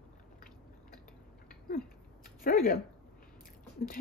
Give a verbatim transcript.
Mm, it's very good.